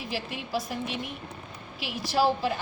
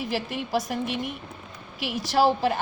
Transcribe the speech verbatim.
વ્યક્તિની પસંદગીની કે ઈચ્છાઓ પર